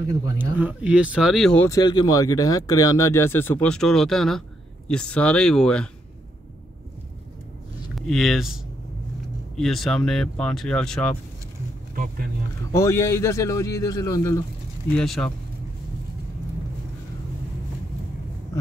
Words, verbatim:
की दुकान है। ये सारी होलसेल की मार्केट है, किराना जैसे सुपर स्टोर होता है ना, ये सारे ही वो है। ये ये सामने पाँच रियाल शॉप टॉप टेन यहाँ। ओ ये इधर से लो जी, इधर से लो, अंदर लो, ये शॉप।